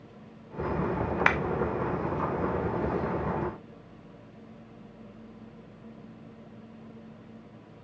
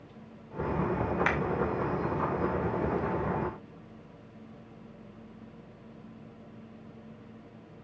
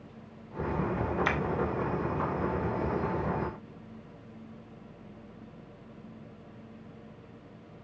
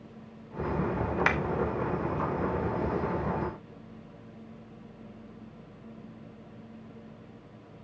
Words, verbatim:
(no speech)